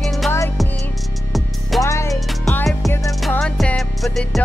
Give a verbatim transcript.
like me. Why? I've given content, but they don't.